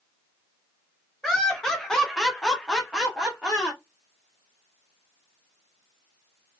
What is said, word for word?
(no speech)